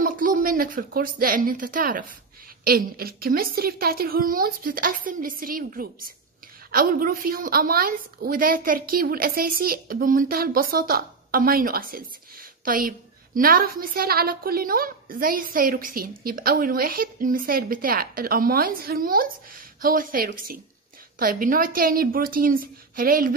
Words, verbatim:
المطلوب منك في الكورس ده ان انت تعرف ان الكيمستري بتاعت الهرمونز بتتقسم لثري جروبس. اول جروب فيهم امينز، وده تركيبه الاساسي بمنتهى البساطه امينو اسيدز. طيب نعرف مثال على كل نوع زي الثيروكسين. يبقى اول واحد المثال بتاع الامينز هرمونز هو الثيروكسين. طيب النوع التاني البروتينز، هلاقي